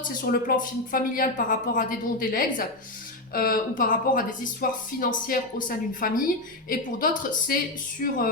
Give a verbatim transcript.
c'est sur le plan familial par rapport à des dons des legs euh, ou par rapport à des histoires financières au sein d'une famille. Et pour d'autres, c'est sur... Euh,